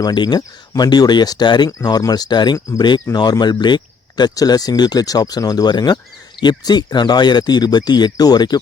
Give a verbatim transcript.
வண்டிங்க. வண்டியுடைய steering normal steering, break normal break, கிளச்சில் single clutch option வந்து வருங்க. எஃப்சி ரெண்டாயிரத்தி இருபத்தி எட்டு வரைக்கும்